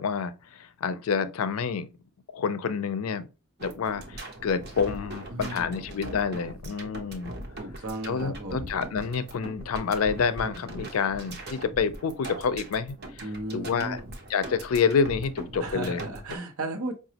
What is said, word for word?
ว่าอาจจะทำให้คนคนหนึ่งเนี่ยแบบว่าเกิดปมปัญหาในชีวิตได้เลยอืมถูกต้องแล้วครับผมแล้วจากนั้นเนี่ยคุณทำอะไรได้บ้างครับมีการที่จะไปพูดคุยกับเขาอีกไหมอืหรือว่าม อยากจะเคลียร์เรื่องนี้ให้จบๆไปเลย ถ้าถ้าพูด